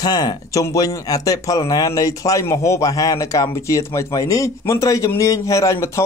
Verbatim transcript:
ថាជុំវិញអតិផលនានៃថ្លៃម្ហូបអាហារនៅកម្ពុជាថ្មីៗនេះមន្ត្រីជំនាញហិរញ្ញវត្ថុ